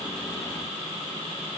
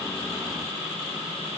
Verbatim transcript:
(no speech)